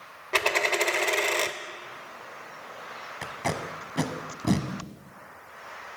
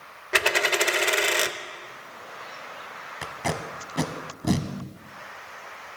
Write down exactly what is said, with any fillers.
(no speech)